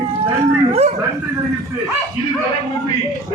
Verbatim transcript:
நன்றி நன்றி தெரிவித்து இரு கரம் ஊன்றி